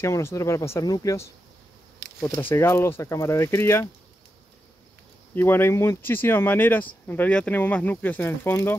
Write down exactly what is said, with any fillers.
Hacemos nosotros para pasar núcleos o trasegarlos a cámara de cría. Y bueno, hay muchísimas maneras, en realidad tenemos más núcleos en el fondo